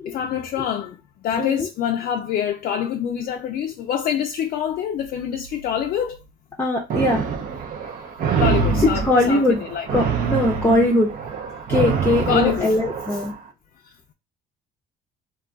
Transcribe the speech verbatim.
If I'm not wrong, that is one hub where Tollywood movies are produced. What's the industry called there? The film industry, Tollywood? Uh, yeah, Tollywood, it's South South Hollywood. Indian, like Co- no, Kollywood. K K O L L Collywood. O.